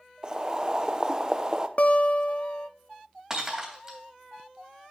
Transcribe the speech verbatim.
(no speech)